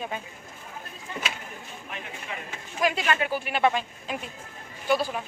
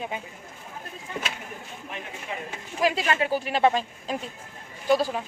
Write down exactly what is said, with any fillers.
ପାଇଁ ମୁଁ ଏମିତି ପ୍ଲାନ୍ କରି କହୁଥିଲି ନେବା ପାଇଁ ଏମିତି ଚଉଦଶହ ଟଙ୍କା